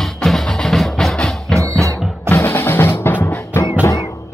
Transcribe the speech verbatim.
(no speech)